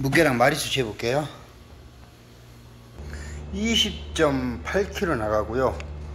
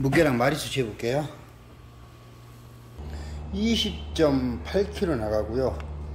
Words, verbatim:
무게랑 마리수 재볼게요. 이십 점 팔 킬로그램 나가고요.